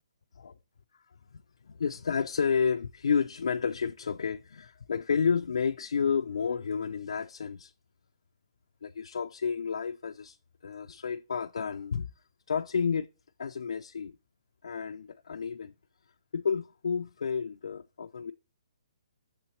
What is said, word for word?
Yes, that's a huge mental shifts, okay? Like failures makes you more human in that sense. Like you stop seeing life as a s- a straight path and start seeing it as a messy and uneven. People who failed uh, often